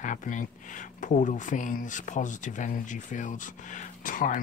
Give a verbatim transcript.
happening. Portal fiends, positive energy fields, time